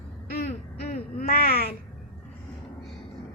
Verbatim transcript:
Mm, mm, man.